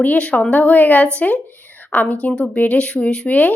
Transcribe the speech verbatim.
গড়িয়ে সন্ধ্যা হয়ে গেছে। আমি কিন্তু বেডে শুয়ে শুয়ে